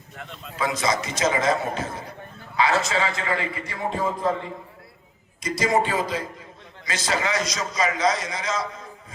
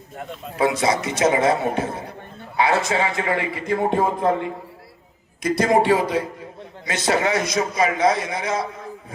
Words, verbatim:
पण जातीच्या लढाया मोठ्या झाल्या. आरक्षणाची लढाई किती मोठी होत चालली, किती मोठी होते. मी सगळा हिशोब काढला. येणाऱ्या